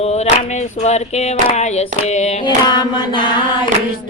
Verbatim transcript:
રામેશ્વર કહેવાય છે. રામના ઈષ્ટ